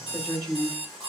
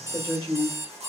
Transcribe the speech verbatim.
the judgment.